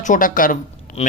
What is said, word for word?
छोटा कर्व